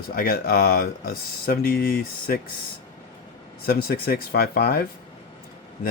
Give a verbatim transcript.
So I got uh, a seventy-six, seven six six five five.